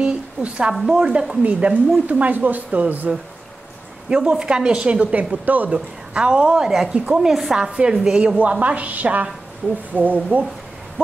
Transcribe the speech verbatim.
E o sabor da comida é muito mais gostoso. Eu vou ficar mexendo o tempo todo. A hora que começar a ferver, eu vou abaixar o fogo.